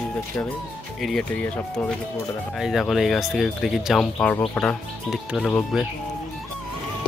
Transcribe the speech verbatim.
দেখতে হবে এরিয়া টেরিয়া সব তোমাদেরকে পুরোটা দেখা। এই দেখো এই গাছ থেকে দেখি জাম পারবো কটা, দেখতে পেলে বকবে।